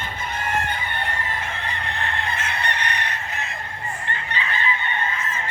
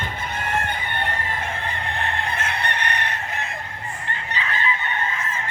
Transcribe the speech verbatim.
(no speech)